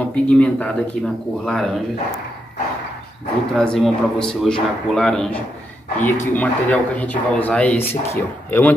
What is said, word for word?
Uma pigmentada aqui na cor laranja. Vou trazer uma para você hoje na cor laranja. E aqui o material que a gente vai usar é esse aqui, ó. É um